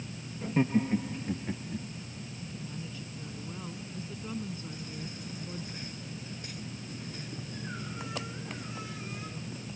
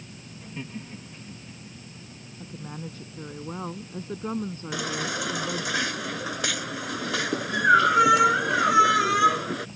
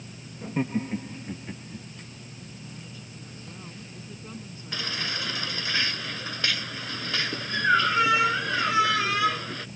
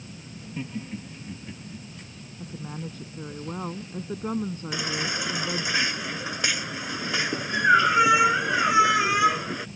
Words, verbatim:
I could manage it very well, as the Drummonds are here.